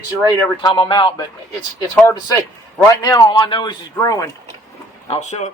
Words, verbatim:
It's rate every time I'm out, but it's it's hard to say. Right now, all I know is it's growing. I'll show it.